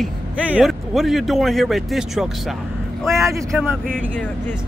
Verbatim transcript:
Hey, what what are you doing here at this truck stop? Well, I just come up here to get just